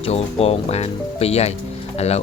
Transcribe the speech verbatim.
ចូលពងបានពីរហើយឥឡូវ